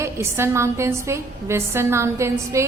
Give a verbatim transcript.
eastern mountains पे, western mountains पे